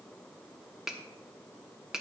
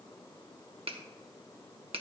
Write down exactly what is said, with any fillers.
(no speech)